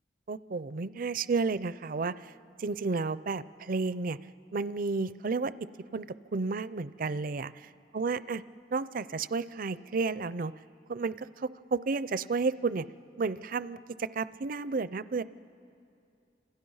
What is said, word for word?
โอ้โฮไม่น่าเชื่อเลยนะคะว่าจริงๆแล้วแบบเพลงเนี่ยมันมีเขาเรียกว่าอิทธิพลกับคุณมากเหมือนกันเลยอะเพราะว่าอะนอกจากจะช่วยคลายเครียดแล้วเนาะก็มันก็เขาเขาก็ยังจะช่วยให้คุณเนี่ยเหมือนทำกิจกรรมที่น่าเบื่อๆ